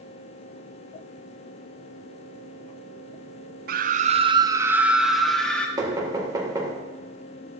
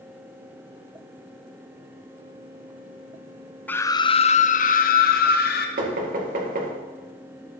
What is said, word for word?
(no speech)